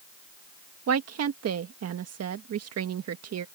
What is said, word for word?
"Why can't they?" Anna said, restraining her tears.